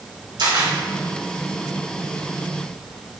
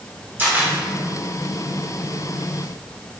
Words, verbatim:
(no speech)